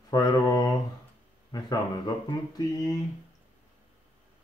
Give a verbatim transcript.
Firewall necháme zapnutý.